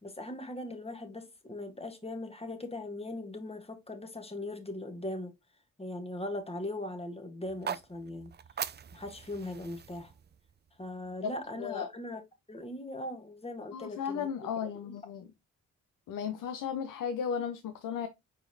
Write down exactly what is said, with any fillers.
بس اهم حاجة ان الواحد بس ما يبقاش بيعمل حاجة كده عمياني بدون ما يفكر، بس عشان يرضي اللي قدامه. يعني غلط عليه وعلى اللي قدامه اصلا يعني، محدش فيهم هيبقى مرتاح. فلا بالظبط. انا هو انا رأيي اه زي ما قلت هو لك كده. فعلا اه يعني ما ينفعش اعمل حاجة وانا مش مقتنعة